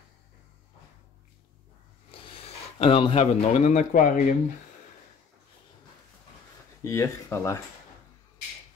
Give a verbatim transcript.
En dan hebben we nog een aquarium. Hier, voilà.